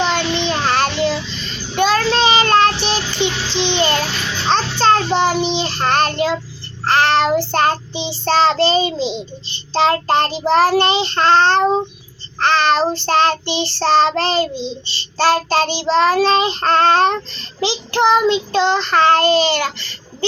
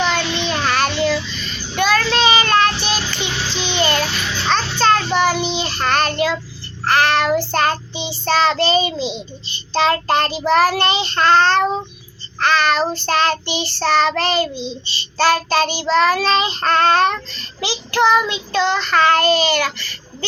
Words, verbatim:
बनिहाल्यो डोर्मेला चाहिँ ठिकिएर अचार बनिहाल्यो आऊ साथी सबै मिली तरकारी बनाइहाऊ आऊ साथी सबै मिली तरकारी बनाइहाऊ मिठो मिठो खाएर